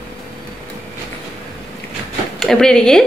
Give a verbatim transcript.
எப்படி இருக்கு?